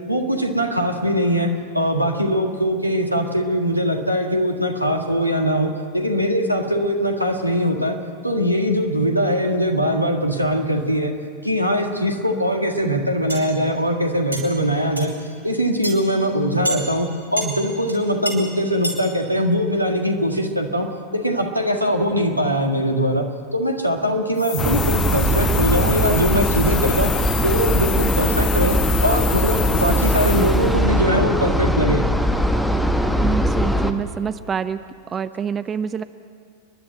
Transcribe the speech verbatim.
वो कुछ इतना ख़ास भी नहीं है। अ, बाकी लोगों के हिसाब से भी मुझे लगता है कि वो इतना ख़ास हो या ना हो, लेकिन मेरे हिसाब से वो इतना ख़ास नहीं होता है। तो यही जो दुविधा है मुझे बार-बार परेशान करती है कि हाँ, इस चीज़ को और कैसे बेहतर बनाया जाए और कैसे बेहतर बनाया जाए, इसी चीज़ों में मैं उलझा रहता हूँ और बिल्कुल जो मतलब नुक्ते से नुक्ता कहते हैं वो मिलाने की कोशिश करता हूँ, लेकिन अब तक ऐसा हो नहीं पाया है मेरे द्वारा। तो मैं चाहता हूँ कि मैं जी, जी, मैं समझ पा रही हूँ कि और कहीं न कहीं मुझे लग